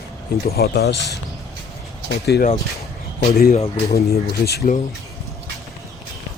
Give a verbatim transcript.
কিন্তু হতাশ, অধীর অধীর আগ্রহ নিয়ে বসেছিল।